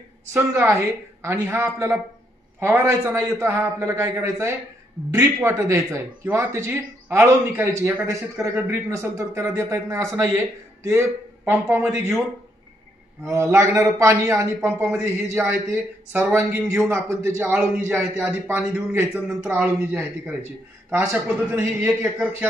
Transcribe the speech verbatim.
संघ आहे आणि हा आपल्याला फवारायचा नाही तर हा आपल्याला काय करायचा आहे, ड्रीप वॉटर द्यायचा आहे किंवा त्याची आळवणी करायची. एखाद्या शेतकऱ्याकडे ड्रीप नसेल तर त्याला देता येत नाही असं नाहीये. ते पंपामध्ये घेऊन लागणारं पाणी आणि पंपामध्ये हे जे आहे ते सर्वांगीण घेऊन आपण त्याची आळवणी जी आहे ती आधी पाणी देऊन घ्यायचं, नंतर आळवणी जी आहे ती करायची. तर अशा पद्धतीने ही एक एकर